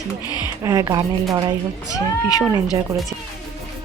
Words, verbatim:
গানের লড়াই হচ্ছে, ভীষণ এনজয় করেছি।